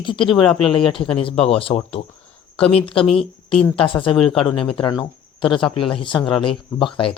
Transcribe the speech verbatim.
कितीतरी वेळ आपल्याला या ठिकाणीच बघावासा वाटतो. कमीत कमी तीन तासाचा वेळ काढून या मित्रांनो, तरच आपल्याला हे संग्रहालय बघता येतं.